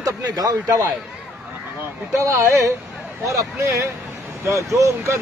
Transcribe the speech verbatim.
अपने गांव इटावा है, इटावा आए और अपने जो उनका